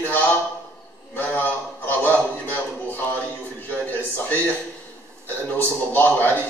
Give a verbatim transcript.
منها ما رواه الإمام البخاري في الجامع الصحيح أنه صلى الله عليه